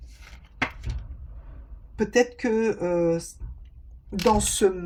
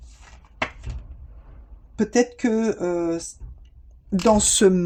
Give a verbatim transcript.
peut-être que euh, dans ce